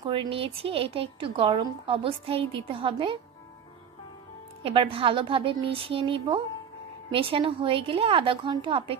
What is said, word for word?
করে নিয়েছি। এটা একটু গরম অবস্থায় দিতে হবে। এবার ভালোভাবে মিশিয়ে নিব। মেশানো হয়ে গেলে আধা ঘন্টা অপেক্ষা